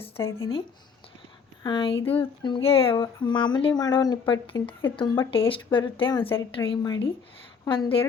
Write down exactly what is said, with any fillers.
ತೋರಿಸ್ತಾ ಇದ್ದೀನಿ. ಇದು ನಿಮಗೆ ಮಾಮೂಲಿ ಮಾಡೋ ನಿಪ್ಪಟ್ಟಿಗಿಂತ ಇದು ತುಂಬ ಟೇಸ್ಟ್ ಬರುತ್ತೆ. ಒಂದ್ಸರಿ ಟ್ರೈ ಮಾಡಿ. ಒಂದೆರಡು